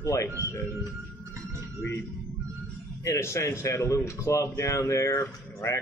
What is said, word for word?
flights. And we, in a sense, had a little club down there. Our